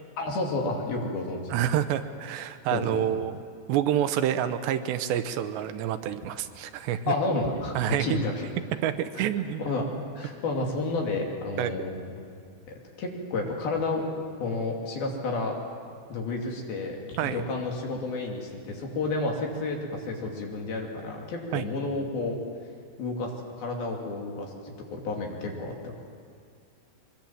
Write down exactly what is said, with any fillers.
あ、そうそう、あ、よくご存知で。あそうそう。の、僕もそれ、あの、体験したエピソードがあるんで、また言います。あ、そうなんだ。はい。聞いてほしい。まあ、まあまあ、そんなで、あはい。の、えっと、結構やっぱ体を、このしがつから独立して、旅はい。館の仕事メインにしてて、そこでまあ設営とか清掃自分でやるから、結構はい。物をこう、動かす、体をこう動かすっていうところ場面が結構あったかな。